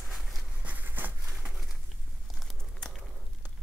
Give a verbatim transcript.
(no speech)